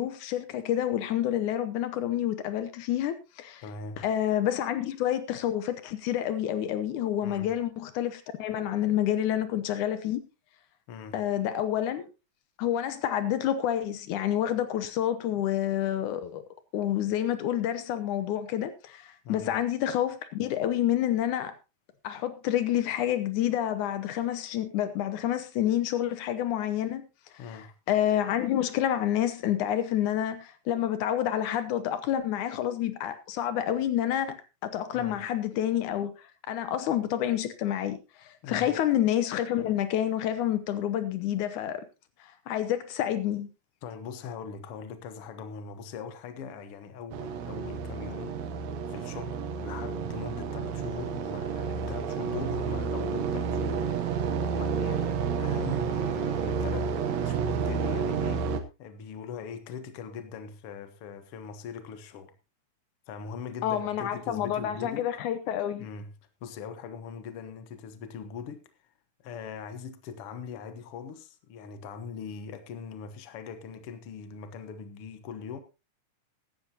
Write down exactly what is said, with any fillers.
في شركة كده والحمد لله ربنا كرمني واتقبلت فيها. تمام. آآ بس عندي شوية تخوّفات كتيرة أوي، أوي، أوي، هو إمم. مجال مختلف تمامًا عن المجال اللي أنا كنت شغّالة فيه، إمم. آآ ده أولًا. هو أنا استعدّيت له كويس، يعني واخدة كورسات و وزي ما تقول دارسة الموضوع كده، بس إمم. عندي تخوّف كبير أوي من إن أنا أحُط رجلي في حاجة جديدة بعد خمس ش ب بعد خمس سنين شغل في حاجة معيّنة. إمم. آآ عندي مشكلة مع الناس، أنت عارف إن أنا لمّا باتعوّد على حد وأتأقلم معاه خلاص بيبقى صعب أوي إن أنا أتأقلم مع إمم. حد تاني أو أنا أصلًا بطبعي مش اجتماعية، إمم. فخايفة من الناس وخايفة من المكان وخايفة من التجربة الجديدة، فعايزاك تساعدني. طيب بُصّي هاقول لِك، هاقول لِك كذا حاجة مهمة. بُصّي أول حاجة يعني أول أول كام يوم في الشغل لحد مدة تلات شهور هم التلات شهور دول هم أول تلات شهور هم التلات شهور التانيين إيه بيقولوها إيه critical جدًا في في في مصيرِك للشغل، فمهم جدًا آه، ما إن أنا أنتِ عارفة الموضوع تثبتي ده عشان كده وجودِك. خايفة أوي. إمم. بُصّي أول حاجة مهم جدًا إن أنتِ تثبتي وجودِك. آآ عايزِك تتعاملي عادي خالص، يعني اتعاملي أكِن ما فيش حاجة، أكنِّك أنتِ المكان ده بتجيي كل يوم.